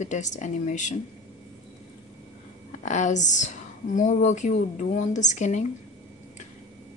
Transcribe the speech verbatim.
the test animation. As more work you do on the skinning,